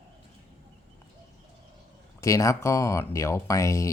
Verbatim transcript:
โอเคนะครับก็เดี๋ยวไป